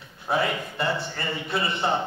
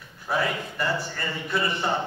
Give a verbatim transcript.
Right? That's, and he could have stopped